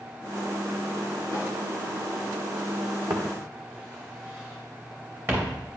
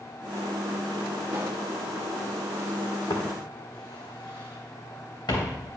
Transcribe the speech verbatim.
(no speech)